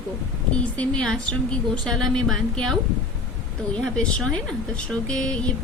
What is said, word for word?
को कि इसे मैं आश्रम की गौशाला में बांध के आऊं, तो यहाँ पे श्र है ना, तो श्र के ये